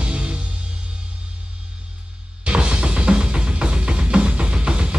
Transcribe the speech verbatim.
(no speech)